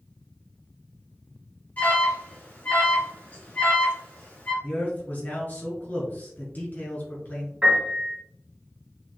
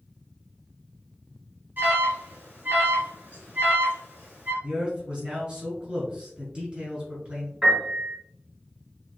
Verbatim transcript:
The Earth was now so close that details were plain.